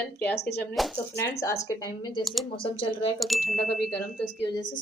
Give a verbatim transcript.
प्याज के जमने। तो फ्रेंड्स आज के टाइम में जैसे मौसम चल रहा है कभी ठंडा कभी गर्म, तो इसकी वजह से